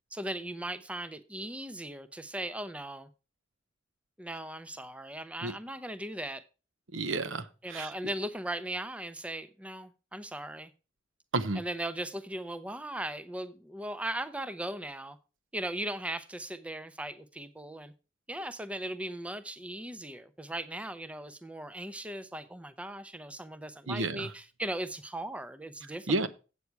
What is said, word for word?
So then you might find it easier to say, "Oh, no. No, I'm sorry. I'm I Y I'm not gonna do that." yeah. You know, and then look 'em right in the eye and say, "No, I'm sorry." And Mhm. then they'll just look at you, "Well, why?" "Well well, I I've gotta go now." You know, you don't have to sit there and fight with people, and yeah, so then it'll be much easier, 'cause right now, you know, it's more anxious, like, "Oh my gosh, you know, someone doesn't like me." Yeah. You know, it's hard, it's Yeah. difficult.